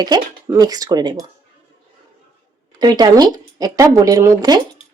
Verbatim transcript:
এটাকে মিক্সড করে নেব। তো এটা আমি একটা বোলের মধ্যে